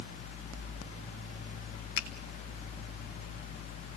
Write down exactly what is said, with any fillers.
(no speech)